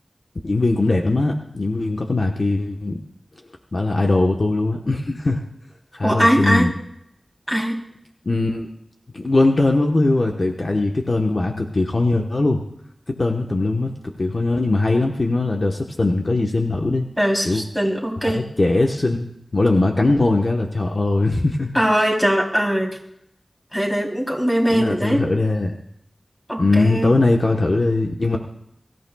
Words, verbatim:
Diễn viên cũng đẹp lắm á, diễn viên có cái bà kia, bả là idol của tôi luôn á. Khá Ủa là ai ai xinh. ai? Ừm, quên tên mất tiêu rồi, tại tại vì cái tên của bả cực kỳ khó nhớ luôn. Cái tên nó tùm lum hết, cực kỳ khó nhớ nhưng mà hay lắm, phim đó là The Substance, có gì xem thử đi. Ờ, Kiểu tình ok. bả trẻ xinh, mỗi lần bả cắn môi một cái là trời ơi, Ôi trời ơi, thấy thấy cũng cũng mê bữa mê rồi nào xem đấy. thử đi. Ok. Ừm, tối nay coi thử đi, nhưng mà